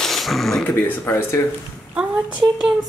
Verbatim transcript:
Link could be a surprise too. Oh, chickens.